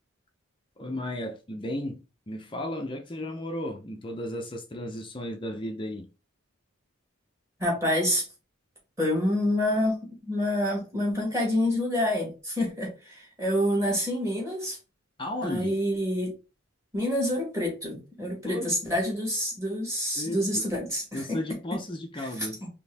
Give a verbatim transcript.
Oi, Maia, tudo bem? Me fala onde é que você já morou em todas essas transições da vida aí? Rapaz, foi uma, uma, uma pancadinha de lugar aí. Eu nasci em Minas, Aonde? aí Minas, Ouro Preto. Ouro Preto, a Putz, cidade dos, dos, dos eu, estudantes. eu sou de Poços de Caldas.